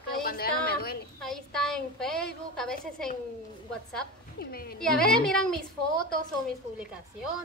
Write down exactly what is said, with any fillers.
Ahí cuando está, ya no me duele. Ahí está en Facebook, a veces en WhatsApp. Y, me... y a veces miran mis fotos o mis publicaciones.